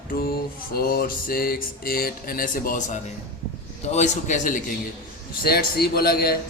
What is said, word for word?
To four six eight and ऐसे बहुत सारे हैं। तो अब इसको कैसे लिखेंगे? सेट सी बोला गया है,